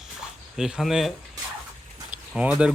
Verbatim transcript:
এখানে আমাদের